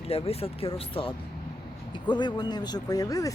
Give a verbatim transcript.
для висадки розсади. І коли вони вже з'явилися,